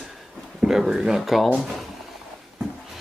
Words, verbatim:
whatever you're going to call them.